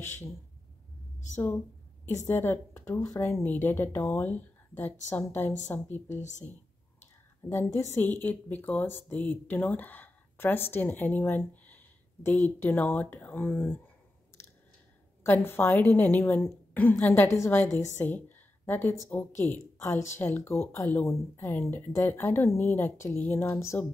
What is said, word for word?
question. So, is there a true friend needed at all? That sometimes some people say. And then they say it because they do not trust in anyone. They do not um, confide in anyone. And that is why they say that it's okay, I shall go alone. And there, I don't need actually, you know, I'm so